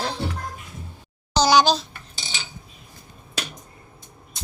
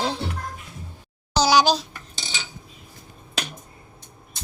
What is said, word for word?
Nih lah deh.